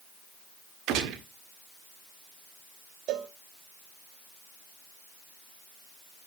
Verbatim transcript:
(no speech)